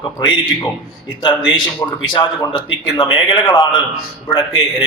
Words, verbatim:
പ്രേരിപ്പിക്കും. ഇത്തരം ദേഷ്യം കൊണ്ട് പിശാച് കൊണ്ടെത്തിക്കുന്ന മേഖലകളാണ് ഇവിടൊക്കെ